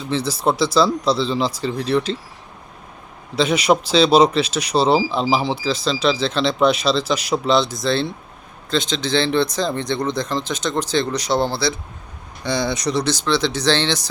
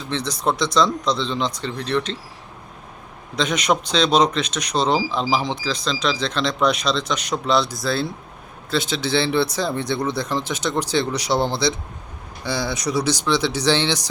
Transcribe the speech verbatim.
Business করতে চান তাদের জন্য আজকের ভিডিওটি। দেশের সবচেয়ে বড় ক্রেস্টের showroom Al Mahmud crest centre, যেখানে প্রায় সাড়ে চারশো প্লাস ডিজাইন ক্রেস্টের ডিজাইন রয়েছে। আমি যেগুলো দেখানোর চেষ্টা করছি এগুলো সব আমাদের শুধু ডিসপ্লেতে ডিজাইনের